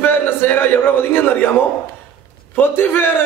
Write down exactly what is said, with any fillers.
പോത്തിഫേറിന്റെ സ്നേഹം എവിടെ ഒതുങ്ങിയെന്നറിയാമോ? പോത്തിഫേർ